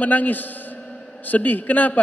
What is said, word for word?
menangis, sedih. Kenapa?